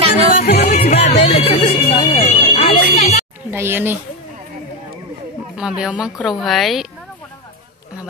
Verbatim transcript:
Dayo nih, mabew mangkrowhai